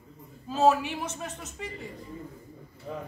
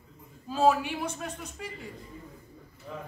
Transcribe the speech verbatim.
Μονίμως μες στο σπίτι.